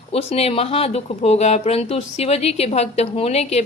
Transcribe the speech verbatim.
उसने महादुख भोगा, परंतु शिवजी के भक्त होने के